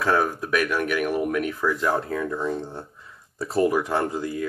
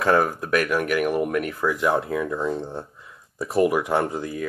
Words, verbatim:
kind of debated on getting a little mini fridge out here during the, the colder times of the year.